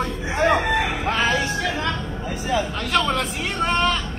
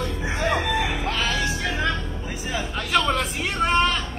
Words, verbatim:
Ayos yan ha? Ayos yan. Ayos yan, wala sira.